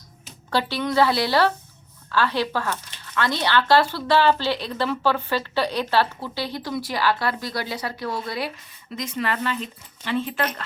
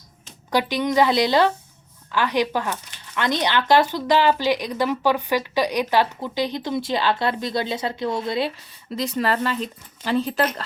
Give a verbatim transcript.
Cutting झालेलं आहे पहा. आणि आकार सुद्धा आपले एकदम परफेक्ट येतात, कुठेही तुमचे आकार बिघडल्यासारखे वगैरे दिसणार नाहीत. आणि इथं